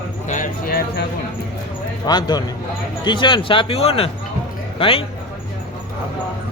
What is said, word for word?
વાંધો નહીં. કિશન ચા પીવો ને કઈ